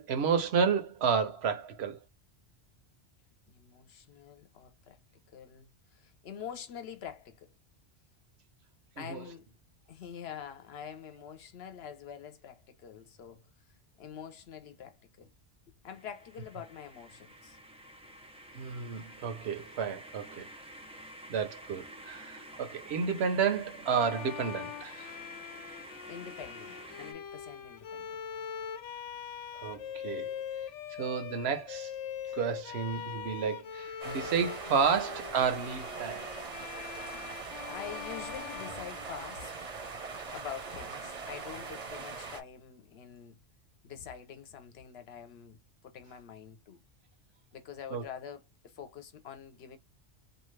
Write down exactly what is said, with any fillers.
Emotional or practical? Emotional or practical? Emotionally practical. Emotion. I'm, yeah, I am emotional as well as practical. So, emotionally practical. I'm practical about my emotions. Hmm, okay, fine. Okay, that's good. Okay, independent or dependent? Independent. one hundred percent independent. Okay, so the next question will be like decide fast or need time? I usually decide fast about things. I don't take too much time in deciding something that I am putting my mind to, because I would Oh, rather focus on giving